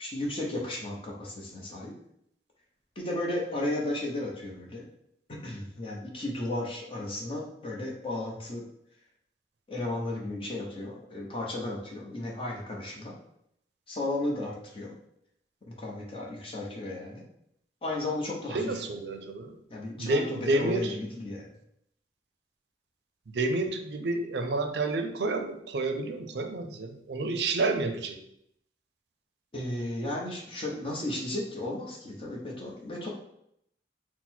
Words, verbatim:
İşte yüksek yapışma kapasitesine sahip. Bir de böyle araya da şeyler atıyor böyle. Yani iki duvar arasına böyle bağlantı elemanları gibi bir şey atıyor. E, parçalar atıyor. Yine aynı karışımda. Sağlamlığı da arttırıyor. Mukavemeti yükseltiyor yani. Aynı zamanda çok daha... Ne nasıl oluyor acaba? Yani Dem demir gibi yani. Demir gibi envanterleri koy koyabiliyor mu? Koyamaz ya. Onu işler mi yapacak? Ee, yani şöyle, nasıl işleyecek ki? Olmaz ki. Tabii beton, beton